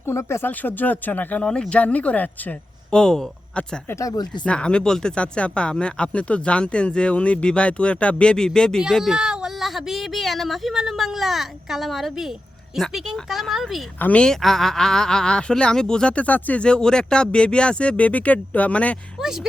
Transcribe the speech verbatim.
কোনো পেশাল সহ্য হচ্ছে না, কারণ অনেক জার্নি করে যাচ্ছে। ও আচ্ছা, এটাই বলতেছি। না আমি বলতে চাচ্ছি আপা, আপনি তো জানতেন যে উনি বিবাহিত, একটা বেবি বেবি বেবি ওয়াল্লাহ হাবিবি আনা মাফি মালুম বাংলা কালাম আরবি স্পিকিং কালাম আরবি। আমি আসলে আমি বোঝাতে চাচ্ছি যে ওর একটা বেবি আছে, বেবিকে মানে